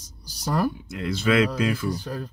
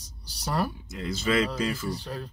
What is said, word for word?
son. Yeah, it's very uh, painful. It's very